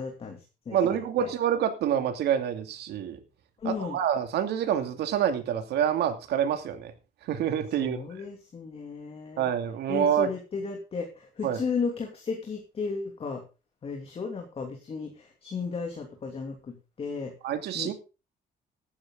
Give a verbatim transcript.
たんです、先ま、乗り心地生って。悪かったのは間違いないですし、あと、うん。まあ、さんじゅうじかんもずっと車内にいたら、それは、まあ、疲れますよね。っていう。そうですね。はい、え、もうそれってだって、普はい。通の客席っていうか、あれでしょなんか別に寝台車とかじゃなくって、あ、一応しもう